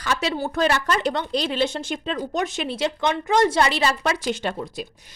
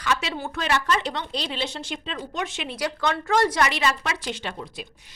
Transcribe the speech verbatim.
হাতের মুঠোয় রাখার এবং এই রিলেশনশিপটার উপর সে নিজের কন্ট্রোল জারি রাখবার চেষ্টা করছে।